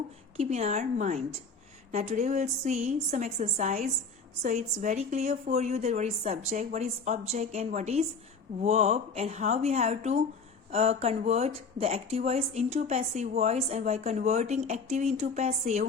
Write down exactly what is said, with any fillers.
keep in our mind. Now today we will see some exercise. So it's very clear for you that what is subject, what is object, and what is verb, and how we have to uh, convert the active voice into passive voice. And by converting active into passive,